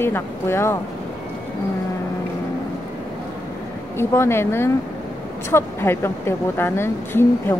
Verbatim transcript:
났고요. 음, 이번에는 첫 발병 때보다는 긴 병